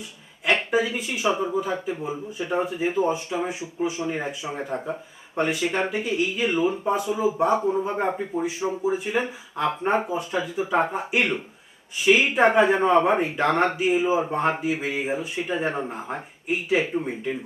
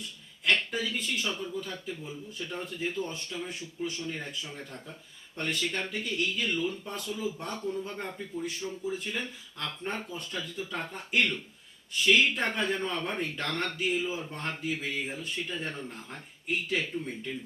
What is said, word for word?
একটা জিনিসই সতর্ক থাকতে বলবো, সেটা হচ্ছে যেহেতু অষ্টমে শুক্র শনির একসঙ্গে থাকা, ফলে সেখান থেকে এই যে লোন পাস হলো বা কোনোভাবে আপনি পরিশ্রম করেছিলেন, আপনার কষ্টার্জিত টাকা এলো, সেই টাকা যেন আবার এই ডান হাত দিয়ে এলো আর বাঁ হাত দিয়ে বেরিয়ে গেল, সেটা যেন না হয়, এইটা একটু মেনটেন